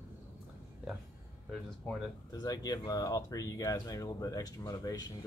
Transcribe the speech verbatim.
yeah, they're disappointed. Does that give uh, all three of you guys maybe a little bit extra motivation